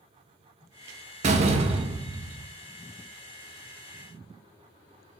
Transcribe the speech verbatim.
(no speech)